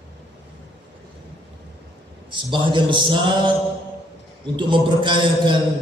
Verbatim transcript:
Sebahagian besar untuk memperkayakan